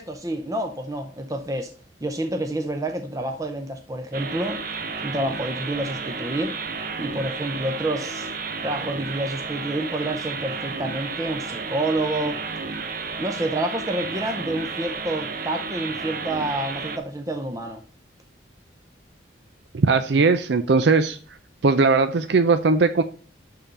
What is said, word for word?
esto? Sí, no, pues no. Entonces, yo siento que sí que es verdad que tu trabajo de ventas, por ejemplo, es un trabajo difícil de sustituir y, por ejemplo, otros trabajos difíciles de sustituir podrían ser perfectamente un psicólogo, no sé, trabajos que requieran de un cierto tacto y un cierta, una cierta presencia de un humano. Así es, entonces, pues la verdad es que es bastante